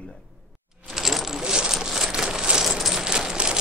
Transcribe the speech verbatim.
الله.